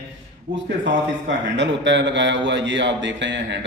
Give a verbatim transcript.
उसके साथ इसका हैंडल होता है लगाया हुआ, ये आप देख रहे हैं हैंडल